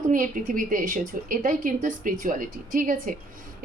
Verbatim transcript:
তুমি এই পৃথিবীতে এসেছো, এটাই কিন্তু স্পিরিচুয়ালিটি, ঠিক আছে?